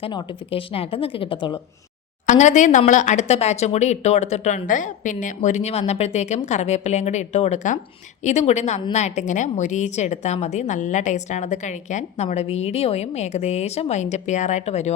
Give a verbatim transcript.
ഒക്കെ നോട്ടിഫിക്കേഷനായിട്ട് നിങ്ങൾക്ക് കിട്ടത്തുള്ളൂ. അങ്ങനത്തെ നമ്മൾ അടുത്ത ബാച്ചും കൂടി ഇട്ട് കൊടുത്തിട്ടുണ്ട്. പിന്നെ മുരിഞ്ഞ് വന്നപ്പോഴത്തേക്കും കറിവേപ്പിലയും കൂടി ഇട്ട് കൊടുക്കാം. ഇതും കൂടി നന്നായിട്ട് ഇങ്ങനെ മുരിയിച്ചെടുത്താൽ മതി. നല്ല ടേസ്റ്റാണത് കഴിക്കാൻ. നമ്മുടെ വീഡിയോയും ഏകദേശം വൈൻഡപ്പ് ചെയ്യാറായിട്ട് വരും.